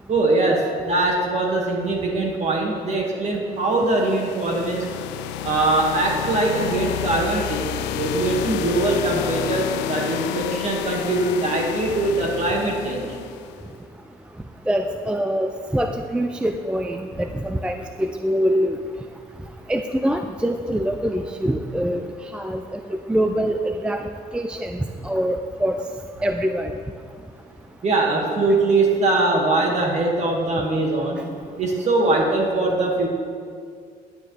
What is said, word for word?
Oh, yes, that was a significant point. They explain how the reinforcements uh, act like a gate guarantee, regulating global temperatures. The reflection contribute directly to the climate change. That's uh, such a crucial point that sometimes gets overlooked. It's not just a local issue, it has a global ramifications or for everyone. Yeah, absolutely. It's the why the health of the Amazon is so vital for the future